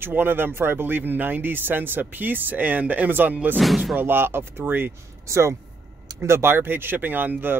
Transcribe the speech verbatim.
one of them for, I believe, ninety cents a piece, and the Amazon listing was for a lot of three. So the buyer paid shipping on the